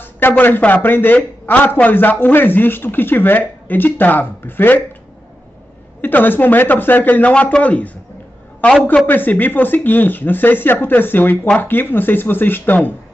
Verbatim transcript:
E agora a gente vai aprender a atualizar o registro que tiver editável, perfeito? Então, nesse momento, observe que ele não atualiza. Algo que eu percebi foi o seguinte, não sei se aconteceu aí com o arquivo, não sei se vocês estão